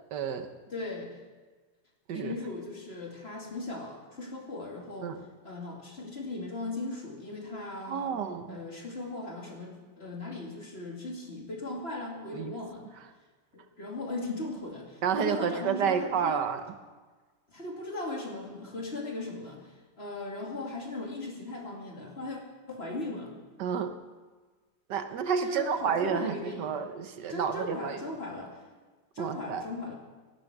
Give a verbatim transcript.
呃，对，女主就是她从小出车祸，然后、嗯、呃脑身身体里面装了金属，因为她、哦、呃出车祸好像什么呃哪里就是肢体被撞坏了，我有点忘了。然后呃挺重口的。然后她就和车在一块儿了。她就不知道为什么和车那个什么的，呃，然后还是那种意识形态方面的，后来她怀孕了。嗯。那那她是真的怀孕了，还是说脑子里怀孕？真怀了，真怀了，真怀了。